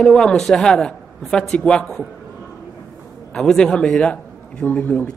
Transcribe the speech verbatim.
wa mushahara mfatigwako abuze nk'amahera ibihumbi mirongo